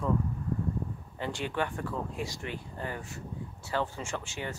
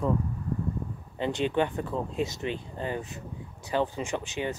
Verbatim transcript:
and geographical history of Telford and Shropshire.